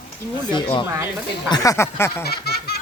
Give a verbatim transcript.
กินงูเหลือมกินหมาเนี่ยมันเป็นปาก